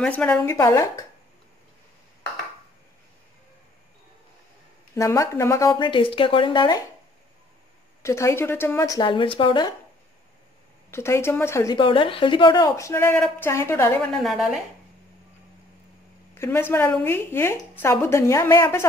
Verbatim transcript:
मैं इसमें डालूंगी पालक, नमक, नमक आप अपने टेस्ट के अकॉर्डिंग डालें, चौथाई छोटा चम्मच लाल मिर्च पाउडर, चौथाई चम्मच हल्दी पाउडर। हल्दी पाउडर ऑप्शनल है, अगर आप चाहें तो डालें वरना ना डालें। फिर मैं इसमें डालूंगी ये साबुत धनिया। मैं यहाँ पे